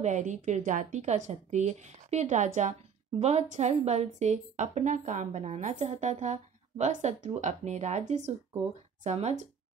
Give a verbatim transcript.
बैरी, फिर जाति का क्षत्रिय, फिर राजा। वह छल बल से अपना काम बनाना चाहता था। वह शत्रु अपने राज्य सुख को समझ